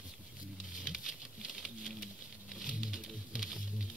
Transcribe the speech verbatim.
(no speech)